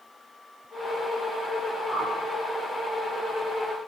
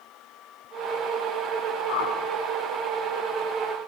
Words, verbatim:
(no speech)